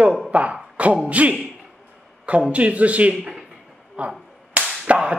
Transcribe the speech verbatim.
就把恐惧、恐惧之心啊打